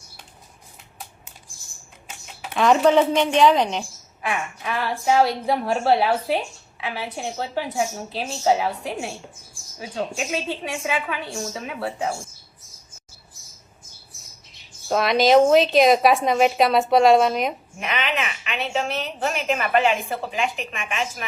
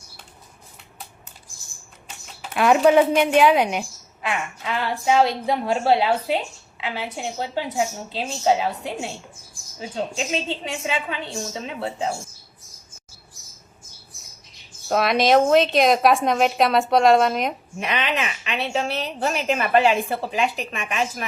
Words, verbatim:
Herbal જ મહેંદી આવે ને? હા, આ સાવ એકદમ હર્બલ આવશે. આમાં છે ને કોઈ પણ જાતનું કેમિકલ આવશે નહીં. તો જો કેટલી થિકનેસ રાખવાની હું તમને બતાવું. તો આને એવું હોય કે કાચના વાટકામાં જ પલાળવાનું એમ? ના ના, આને તમે ગમે તેમાં પલાળી શકો, પ્લાસ્ટિકમાં, કાચમાં.